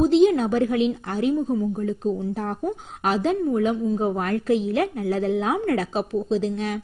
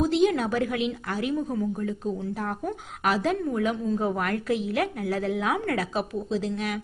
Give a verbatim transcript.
புதிய நபர்களின் அறிமுகம் உங்களுக்கு உண்டாகும். அதன் மூலம் உங்க வாழ்க்கையில நல்லதெல்லாம் நடக்க போகுதுங்க.